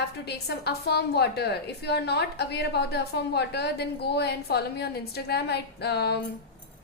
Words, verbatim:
have to take some Affirm water. If you are not aware about the Affirm water, then go and follow me on Instagram. I um,